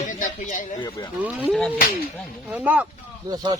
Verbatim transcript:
เป็นแต่ผู้ใหญ่เลยเบื่อเบื่อเบื่อสด